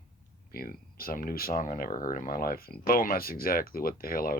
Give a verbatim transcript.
Be some new song I never heard in my life. And boom, that's exactly what the hell I was